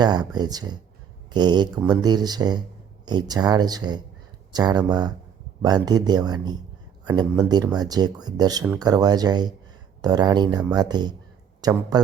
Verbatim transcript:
આપે છે કે એક મંદિર છે એ ઝાડ છે, ઝાડમાં બાંધી દેવાની અને મંદિરમાં જે કોઈ દર્શન કરવા જાય તો રાણીના માથે ચંપલ